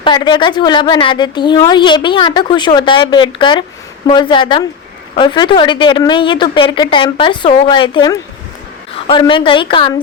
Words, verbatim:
पर्दे का झूला बना देती हूँ और ये भी यहाँ पे खुश होता है बैठकर बहुत ज़्यादा। और फिर थोड़ी देर में ये दोपहर के टाइम पर सो गए थे और मैं गई काम